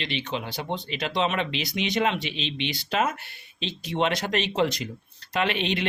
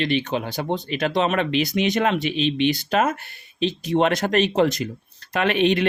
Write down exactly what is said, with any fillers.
যদি ইকুয়াল হয়, সাপোজ এটা তো আমরা বেস নিয়েছিলাম যে এই বেসটা এই কিউআরের সাথে ইকুয়াল ছিল, তাহলে এই